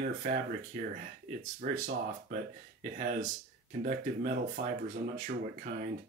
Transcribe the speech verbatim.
inner fabric here. It's very soft, but it has conductive metal fibers. I'm not sure what kind.